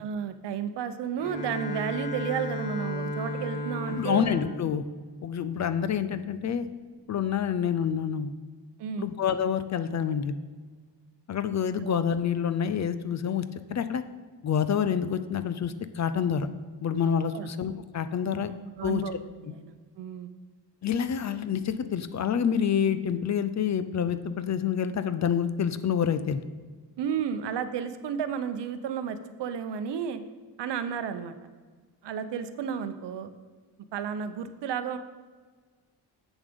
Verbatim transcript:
ఆ! టైమ్ పాసును దాని వాల్యూ తెలియాలి గదా! మనం ఒక చోటకెళ్తున్నాం అంటే అవునండి. ఇప్పుడు ఒక ఇప్పుడు అందరూ ఏంటంటంటే ఇప్పుడున్నాను నేనున్నాను. ఇప్పుడు హ్మ్. గోదావరికెళ్తామండి. అక్కడ గో ఏదో గోదావరి నీళ్లున్నాయి. ఏదో చూసాం వచ్చాం. కానీ అక్కడ గోదావరి ఎందుకొచ్చింది అక్కడ చూస్తే కాటన్ దొర. ఇప్పుడు మనం అలా అబ్బా! చూసామంటే కాటన్ దొర ఎంత ఎప్పుడో వచ్చారు. మహానుభావుడండి ఆయన. హ్మ్. ఇలాగ ఆళ్ళు నిజంగా తెలుసుకో అలాగే మీరు ఏ టెంపుల్‌కెళ్తే, ఏ పవిత్ర ప్రదేశానికెళ్తే అక్కడ దాని గురించి తెలుసుకునేవారైతే అండి. హ్మ్. అలా తెలుసుకుంటే మనం జీవితంలో మర్చిపోలేమని అని అన్నారనమాట. అలా తెలుసుకున్నామనుకో పలానా గుర్తులాగా